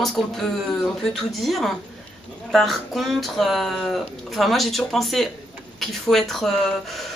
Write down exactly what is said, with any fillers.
Je pense qu'on peut, on peut tout dire. Par contre, euh, enfin moi j'ai toujours pensé qu'il faut être... Euh,